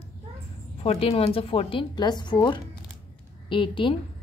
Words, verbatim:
fourteen ones are fourteen plus four, eighteen.